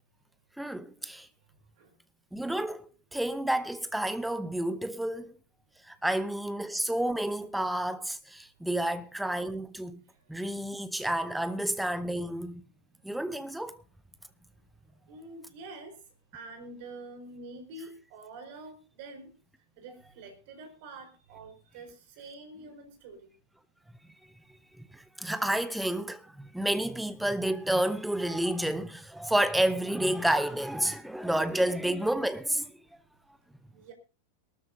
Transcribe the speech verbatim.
You don't think that it's kind of beautiful? I mean, so many paths they are trying to reach and understanding. You don't think so? Mm, yes, and uh, maybe all of them reflected a part of the same human story. I think many people they turn to religion for everyday guidance, not just big moments. Yeah,